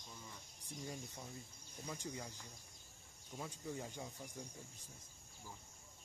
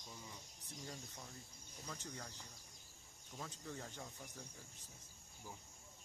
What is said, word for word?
six millions de francs, oui. Comment tu réagiras? Comment tu peux réagir en face d'un tel business? Bon.